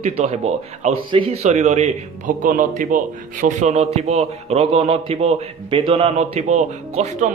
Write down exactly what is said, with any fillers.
ହେବ ଆଉ ସେହି ଶରୀରରେ ଭୋକ ନଥିବ, ଶୋଷ ନଥିବ, ରୋଗ ନଥିବ, ବେଦନା ନଥିବ, କଷ୍ଟ